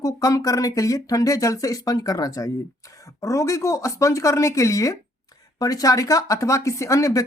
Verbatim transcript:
को कम करने के लिए ठंडे जल से स्पंज करना चाहिए। रोगी को स्पंज करने के लिए परिचारिका अथवा किसी अन्य